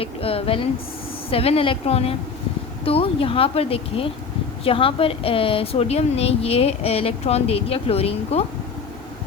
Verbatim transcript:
Valence seven electron है। तो यहाँ पर देखिए, यहाँ पर सोडियम ने ये इलेक्ट्रॉन दे दिया क्लोरीन को,